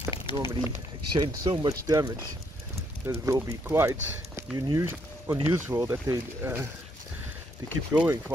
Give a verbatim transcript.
normally exchange so much damage that it will be quite unusual that they, uh, they keep going for